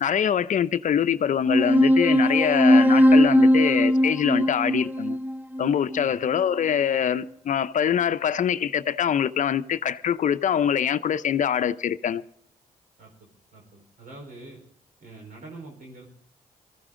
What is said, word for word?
நெறைய வாட்டி வந்துட்டு கல்லூரி பருவங்கள்ல வந்துட்டு நெறைய நாட்கள்ல வந்துட்டு ஸ்டேஜ்ல வந்துட்டு ஆடியிருக்கேங்க. ரொம்ப உற்சாகத்தோட ஒரு அ பதினாறு பசங்க கிட்டத்தட்ட அவங்களுக்குலாம் வந்துட்டு கற்றுக் குடுத்து, அவங்கள என் கூட சேர்ந்து ஆட வச்சிருக்கேங்க. அற்புதம், அற்புதம். அதாவது அ நடனம் அப்படிங்கிறது